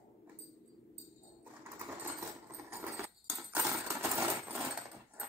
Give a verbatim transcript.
(no speech)